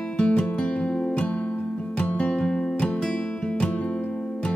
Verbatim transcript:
(no speech)